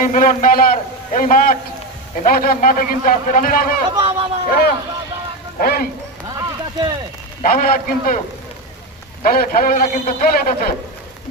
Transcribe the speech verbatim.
মিলন মেলার এই মাঠ এই নজন মাঠে কিন্তু আজকে রানীনগর এবং ওই ধামরাট কিন্তু দলের খেলোয়াড়রা কিন্তু চলে উঠেছে।